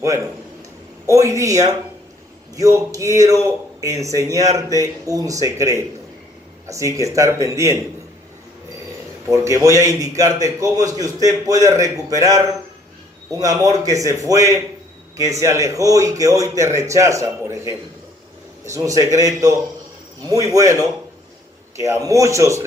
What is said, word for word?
Bueno, hoy día yo quiero enseñarte un secreto, así que estar pendiente, eh, porque voy a indicarte cómo es que usted puede recuperar un amor que se fue, que se alejó y que hoy te rechaza, por ejemplo. Es un secreto muy bueno que a muchos